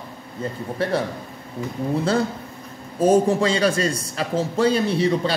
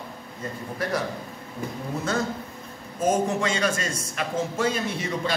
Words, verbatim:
E aqui eu vou pegando. O Una, ou o companheiro às vezes acompanha Mihiro para